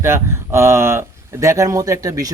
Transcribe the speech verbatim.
একটা দেখার মতো একটা বিষয়।